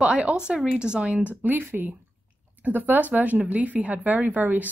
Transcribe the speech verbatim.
But I also redesigned Leafy. The first version of Leafy had very, very